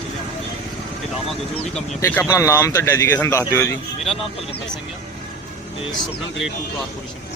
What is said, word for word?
ਤੇ ਲਾਵਾਂਗੇ ਜੋ ਵੀ ਕਮੀਆਂ। ਇੱਕ ਆਪਣਾ ਨਾਮ ਤੇ ਡੈਡੀਕੇਸ਼ਨ ਦੱਸ ਦਿਓ ਜੀ। ਮੇਰਾ ਨਾਮ ਪਲਵਿੰਦਰ ਸਿੰਘ ਹੈ ਤੇ ਸੁਪਰਨ ਗ੍ਰੇਡ ਟੂ ਕਾਰਪੋਰੇਸ਼ਨ।